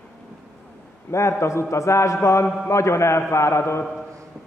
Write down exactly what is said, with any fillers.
Mert az utazásban nagyon elfáradott.